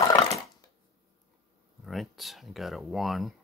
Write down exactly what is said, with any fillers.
All right, I got a one.